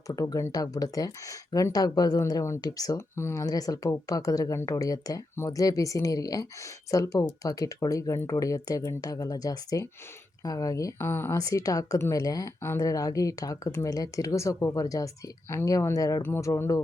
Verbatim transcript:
ಹಾಕ್ಬಿಟ್ಟು ಗಂಟಾಗ್ಬಿಡುತ್ತೆ. ಗಂಟಾಗಬಾರ್ದು ಅಂದರೆ ಒಂದು ಟಿಪ್ಸು ಅಂದರೆ ಸ್ವಲ್ಪ ಉಪ್ಪು ಹಾಕಿದ್ರೆ ಗಂಟು ಹೊಡೆಯುತ್ತೆ. ಮೊದಲೇ ಬಿಸಿ ನೀರಿಗೆ ಸ್ವಲ್ಪ ಉಪ್ಪು ಹಾಕಿಟ್ಕೊಳ್ಳಿ, ಗಂಟು ಹೊಡೆಯುತ್ತೆ, ಗಂಟಾಗಲ್ಲ ಜಾಸ್ತಿ. ಹಾಗಾಗಿ ಹಸಿ ಹಿಟ್ಟು ಹಾಕಿದ್ಮೇಲೆ ಅಂದರೆ ರಾಗಿ ಹಿಟ್ಟು ಹಾಕಿದ್ಮೇಲೆ ತಿರುಗಿಸೋಕೆ ಹೋಗ್ಬಾರ್ದು ಜಾಸ್ತಿ. ಹಂಗೆ ಒಂದು ಎರಡು ಮೂರು ರೌಂಡು